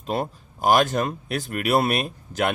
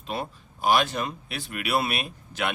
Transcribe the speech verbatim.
दोस्तों आज हम इस वीडियो में जान